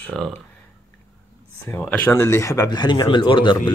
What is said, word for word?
اه عشان اللي يحب عبد الحليم يعمل اوردر